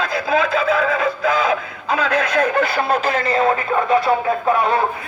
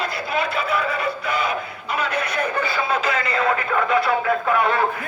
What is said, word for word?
মর্যাদার ব্যবস্থা আমাদের সেই বৈষম্য তুলে নিয়ে অডিটর দশম গ্রেড করা হোক।